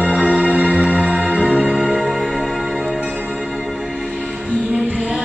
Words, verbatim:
(no speech)